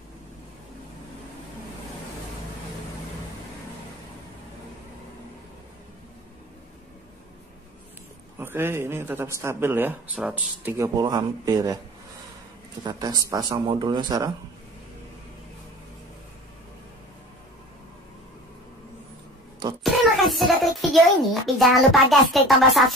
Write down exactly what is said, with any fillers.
Oke, ini tetap stabil ya, seratus tiga puluh hampir ya. Kita tes pasang modulnya sekarang. Terima kasih sudah klik video ini. Tapi jangan lupa guys, klik tombol subscribe.